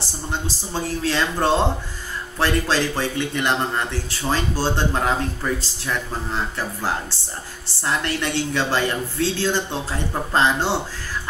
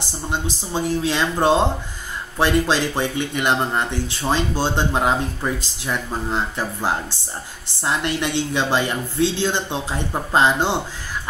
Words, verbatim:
Sa mga gustong maging miyembro, pwede-pwede po i-click nyo lamang ating join button. Maraming perks dyan mga ka-vlogs. Sana'y naging gabay ang video na to kahit papano